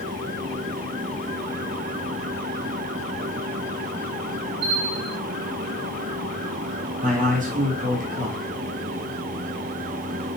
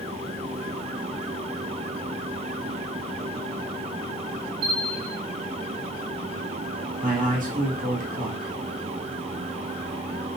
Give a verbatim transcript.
My eyes grew toward the clock.